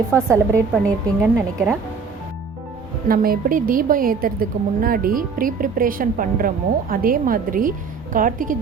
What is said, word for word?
சேஃபாக செலிப்ரேட் பண்ணியிருப்பீங்கன்னு நினைக்கிறேன். நம்ம எப்படி தீபம் ஏற்றுறதுக்கு முன்னாடி ப்ரீ ப்ரிப்ரேஷன் பண்ணுறோமோ அதே மாதிரி கார்த்திகை